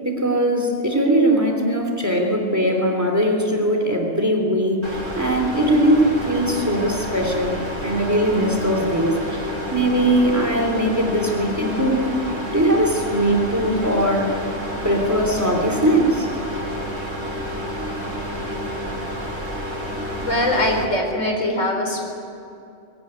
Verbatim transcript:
because it really reminds me of childhood where my mother used to do it every week, and it really feels so special, and I really miss those days. Maybe I'll make it this weekend too. Do you have a sweet tooth or prefer salty snacks? Well, I definitely have a